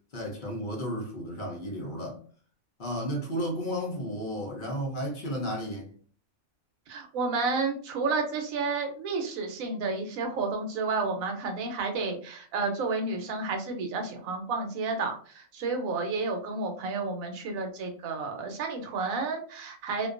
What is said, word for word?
在全国都是数得上一流的啊。那除了恭王府，然后还去了哪里？我们除了这些历史性的一些活动之外，我们肯定还得，呃，作为女生还是比较喜欢逛街的，所以我也有跟我朋友我们去了这个三里屯，还